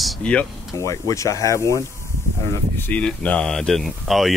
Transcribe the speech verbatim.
Yep. White, which I have one. I don't know if you've seen it. No, I didn't. Oh, yeah.